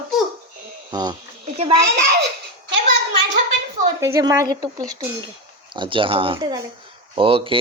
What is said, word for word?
हा त्याच्या बाहेर हे बघ माझा पण फोन त्याच्या मागे टू प्लस टू लिहिलं. अच्छा हा ओके.